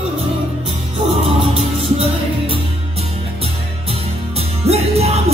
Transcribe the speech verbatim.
And I'm